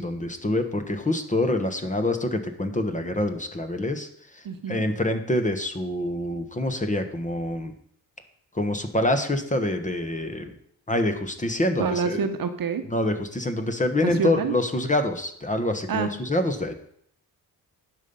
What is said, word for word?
donde estuve, porque justo relacionado a esto que te cuento de la Guerra de los Claveles, Ujú. enfrente de su, ¿cómo sería? Como, como su palacio esta de, de, ay, de justicia, en donde Palacio, se, ok. no, de justicia, en donde se vienen todos Nacional. los juzgados, algo así como los Ah, juzgados de ahí.